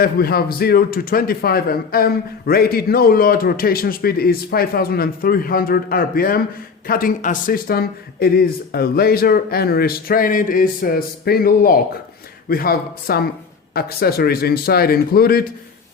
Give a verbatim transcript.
We have zero to twenty-five millimeters, rated no load, rotation speed is five thousand three hundred R P M, cutting assistant, it is a laser, and restraint is a spindle lock. We have some accessories inside included,